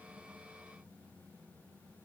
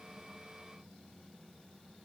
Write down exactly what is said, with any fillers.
(no speech)